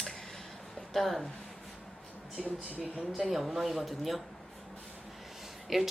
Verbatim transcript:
일단 지금 집이 굉장히 엉망이거든요.